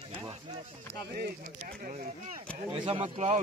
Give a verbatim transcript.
ऐसा मत कराओ।